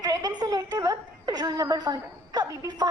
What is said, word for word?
dragon से लड़ते वक्त रूल नंबर वन, कभी भी